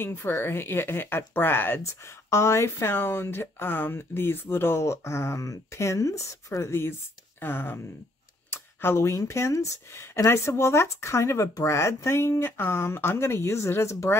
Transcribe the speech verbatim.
for at Brad's, I found um, these little um, pins for these um, Halloween pins. And I said, well, that's kind of a Brad thing. Um, I'm going to use it as a Brad